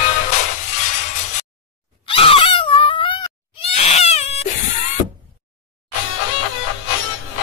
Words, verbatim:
(no speech)